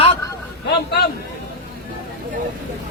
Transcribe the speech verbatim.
Come, come.